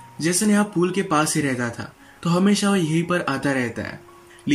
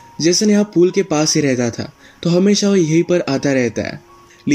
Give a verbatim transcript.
जैसन यहाँ पुल के पास ही रहता था तो हमेशा वो यहीं पर आता रहता है।